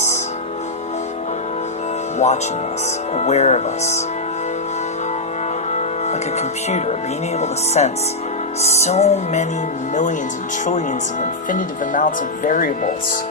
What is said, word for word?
watching us, aware of us. Like a computer, being able to sense so many millions and trillions and infinitive amounts of variables